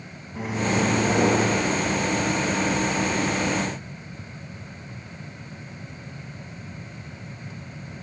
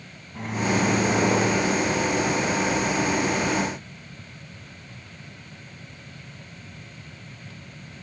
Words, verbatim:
(no speech)